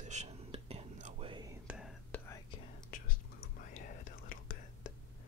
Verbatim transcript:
positioned in a way that I can just move my head a little bit